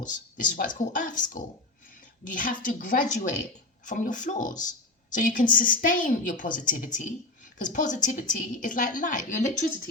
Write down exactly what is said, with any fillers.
This is why it's called Earth School. You have to graduate from your flaws so you can sustain your positivity, because positivity is like light, your electricity.